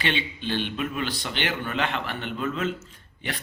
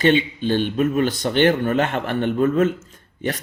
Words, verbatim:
كل للبلبل الصغير نلاحظ أن البلبل